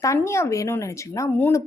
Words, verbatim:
தண்ணியா வேணும்னு நினச்சிங்கன்னா மூணு